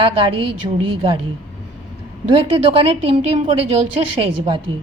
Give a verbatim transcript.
গাড়ি ঝুড়ি গাড়ি, দু একটি দোকানে টিম টিম করে জ্বলছে সেজবাতি।